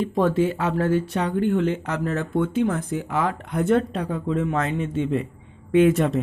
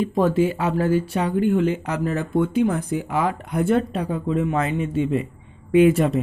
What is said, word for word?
এই পদে আপনাদের চাকরি হলে আপনারা প্রতি মাসে আট হাজার টাকা করে মাইনে দেবে পেয়ে যাবেন।